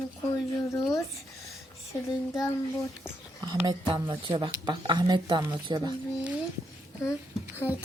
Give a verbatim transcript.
koyuyoruz. Sürüngen bot. Ahmet de anlatıyor bak bak Ahmet de anlatıyor bak. Evet.